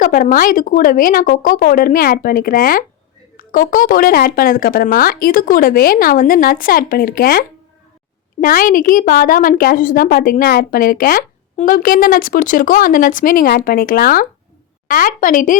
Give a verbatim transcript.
அதுக்கப்புறமா இது கூடவே நான் கொக்கோ பவுடருமே ஆட் பண்ணிக்கிறேன். கொக்கோ பவுடர் ஆட் பண்ணதுக்கப்புறமா இது கூடவே நான் வந்து நட்ஸ் ஆட் பண்ணியிருக்கேன். நான் இன்றைக்கி பாதாம் அண்ட் கேஷ்யூஸ் தான் பார்த்திங்கன்னா ஆட் பண்ணியிருக்கேன். உங்களுக்கு எந்த நட்ஸ் பிடிச்சிருக்கோ அந்த நட்ஸுமே நீங்கள் ஆட் பண்ணிக்கலாம். ஆட் பண்ணிவிட்டு